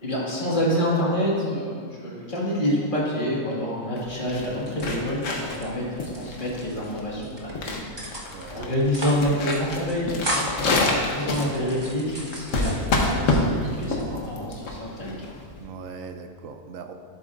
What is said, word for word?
Eh bien, sans accès internet, heu, je le carnet de liaison papier ou alors un affichage à l'entrée de l'école qui va permettre de transmettre les informations pratiques. Organiser un objet préféré, vérifier, c'est important si c'est un cas. Ouais, d'accord. Bah,